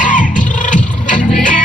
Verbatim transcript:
(no speech)